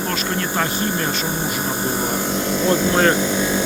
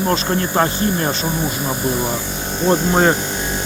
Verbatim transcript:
Немножко не та химия, что нужно было. Вот мы